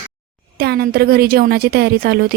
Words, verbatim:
त्यानंतर घरी जेवणाची तयारी चालू होती.